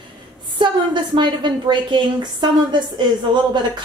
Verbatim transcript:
Some of this might have been breaking. Some of this is a little bit of